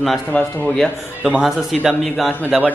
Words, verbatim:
नाश्ता वास्ता हो गया तो वहाँ से सीधा अम्मी की आँख में दवा